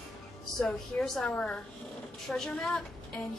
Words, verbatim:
So here's our treasure map, and